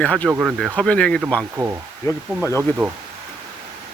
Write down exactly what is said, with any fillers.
하죠. 그런데 허변 행위도 많고, 여기뿐만 여기도